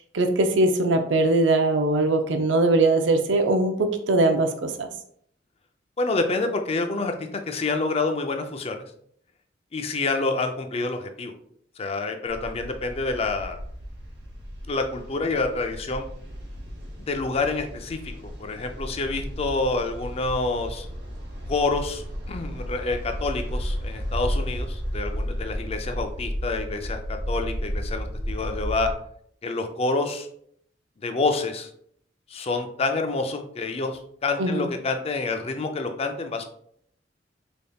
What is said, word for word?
¿Crees que sí es una pérdida o algo que no debería de hacerse, o un poquito de ambas cosas? Bueno, depende porque hay algunos artistas que sí han logrado muy buenas fusiones y sí han, lo, han cumplido el objetivo. O sea, eh, pero también depende de la, la cultura y la tradición del lugar en específico. Por ejemplo, sí he visto algunos coros re- eh, católicos en Estados Unidos, de, algunas, de las iglesias bautistas, de iglesias católicas, iglesias de los testigos de Jehová, que los coros de voces son tan hermosos que ellos canten lo Ujú. que canten, en el ritmo que lo canten, va